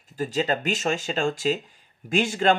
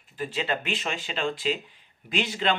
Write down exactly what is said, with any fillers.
কিন্তু যেটা বিষ হয় সেটা হচ্ছে বিশ গ্রাম